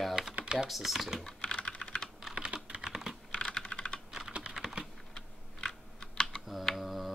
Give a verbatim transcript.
have access to.